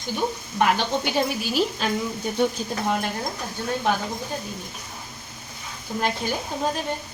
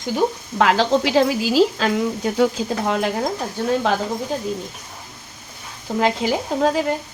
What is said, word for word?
শুধু বাঁধাকপিটা আমি দিইনি, আমি যেহেতু খেতে ভালো লাগে না তার জন্য আমি বাঁধাকপিটা দিইনি। তোমরা খেলে তোমরা দেবে।